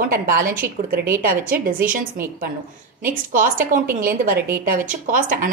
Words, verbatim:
And balance sheet கொடுக்குற data வச்சு decisions make பண்ணும். நெக்ஸ்ட் காஸ்ட் அக்கௌண்டிங்லேருந்து வர டேட்டா வச்சு காஸ்ட்